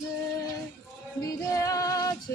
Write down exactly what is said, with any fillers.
বিধে আছে